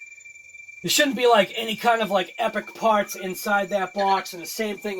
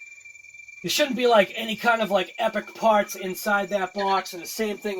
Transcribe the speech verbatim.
There shouldn't be like any kind of like epic parts inside that box, and the same thing